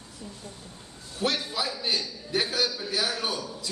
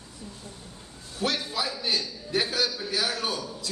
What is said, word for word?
Quit fighting it. Deja de pelearlo.